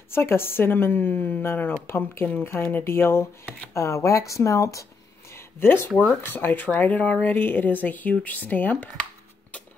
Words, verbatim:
It's like a cinnamon, I don't know, pumpkin kind of deal. Uh, wax melt. This works. I tried it already. It is a huge stamp.